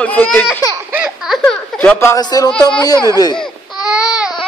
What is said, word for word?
Il faut que... Tu vas pas rester longtemps mouillé, bébé.